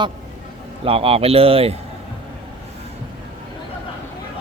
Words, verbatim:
หลอกออกไปเลย